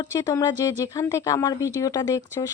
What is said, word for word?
করছি তোমরা যে যেখান থেকে আমার ভিডিওটা দেখছো